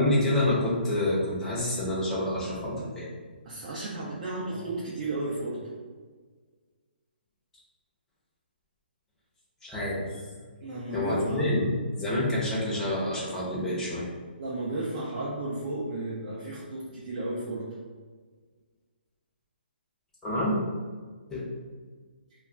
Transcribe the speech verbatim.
قُل لي كده أنا كنت كنت حاسس إن أنا شبه أشرف عبد الباقي. بس أشرف عبد الباقي عنده خطوط كتير أوي في أوضته. مش عارف. لمّا هو بيرفع زمان زمان كان شكلي شبه أشرف عبد الباقي شوية. لمّا بيرفع حواجبه لفوق بيبقى في خطوط كتير أوي في أوضته. آه.